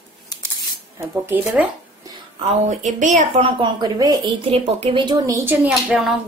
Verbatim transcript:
पकईदेवे। आउ एबे आपण कौन करेंगे ये पकेबे जो नहीं आपण